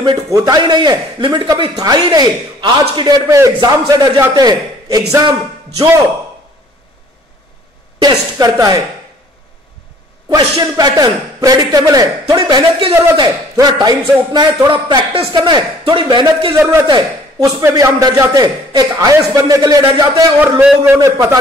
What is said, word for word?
Limit होता ही नहीं है, लिमिट कभी था ही नहीं। आज की डेट में एग्जाम से डर जाते हैं। एग्जाम जो टेस्ट करता है, क्वेश्चन पैटर्न प्रेडिक्टेबल है, थोड़ी मेहनत की जरूरत है, थोड़ा टाइम से उठना है, थोड़ा प्रैक्टिस करना है, थोड़ी मेहनत की जरूरत है, उस पर भी हम डर जाते हैं। एक आई ए एस बनने के लिए डर जाते हैं और लोगों ने पता